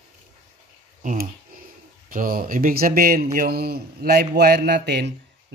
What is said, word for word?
Hmm. So, ibig sabihin, yung live wire natin,